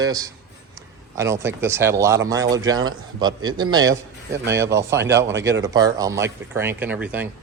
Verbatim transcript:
This, I don't think this had a lot of mileage on it, but it, it may have. It may have. I'll find out when I get it apart. I'll mic the crank and everything.